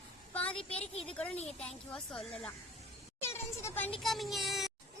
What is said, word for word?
பாதி பேருக்கு இது கூட நீங்க தேங்க்யூவா சொல்லலாம். சில்ட்ரன்ஸ் இதை பண்ணிக்காமீங்க.